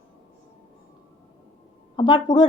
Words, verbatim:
আমার পুরো